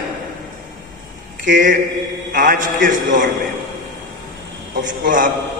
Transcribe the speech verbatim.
कि आज के इस दौर में उसको आप